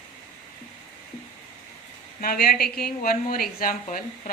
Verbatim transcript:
Now we are taking one more example from